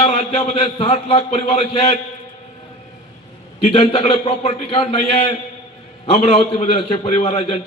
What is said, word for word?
राज्यामध्ये साठ लाख परिवार असे आहेत की ज्यांच्याकडे प्रॉपर्टी कार्ड नाही आहे. अमरावतीमध्ये असे परिवार आहेत